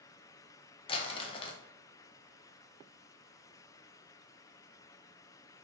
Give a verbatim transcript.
(no speech)